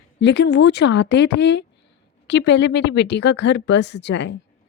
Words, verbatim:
लेकिन वो चाहते थे कि पहले मेरी बेटी का घर बस जाए।